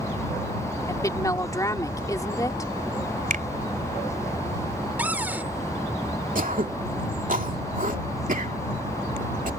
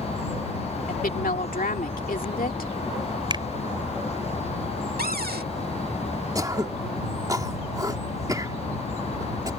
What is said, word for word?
A bit melodramatic, isn't it?